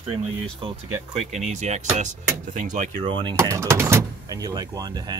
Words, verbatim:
Extremely useful to get quick and easy access to things like your awning handles and your leg winder handles.